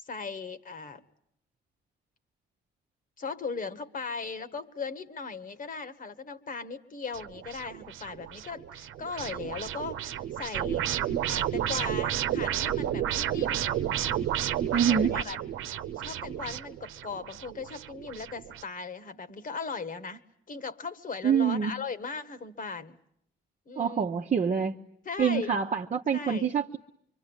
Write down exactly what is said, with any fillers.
ใส่ซอสถั่วเหลืองเข้าไปแล้วก็เกลือนิดหน่อยอย่างงี้ก็ได้แล้วค่ะแล้วก็น้ำตาลนิดเดียวอย่างงี้ก็ได้ค่ะคุณฝ่ายแบบนี้ก็ก็อร่อยแล้วแล้วก็ใส่แตงกวาผัดให้มันแบบนิ่มๆชอบแตงกวาให้มันกรอบๆบางคนก็ชอบนิ่มๆแล้วแต่สไตล์เลยค่ะแบบนี้ก็อร่อยแล้วนะกินกับข้าวสวยอืร้อนๆอร่อยมากค่ะคุณป่านอืโอ้โหมหิวเลยใช่จริงค่ะป่านก็เป็นใช่คนที่ชอบกิน